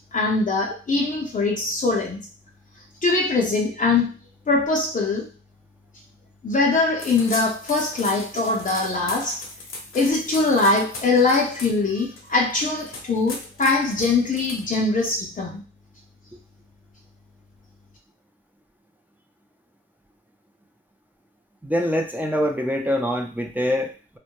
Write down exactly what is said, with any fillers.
and the evening for its solence. To be present and purposeful, whether in the first light or the last, is it to life a life fully attuned to time's gently generous rhythm? Then let's end our debate or not with a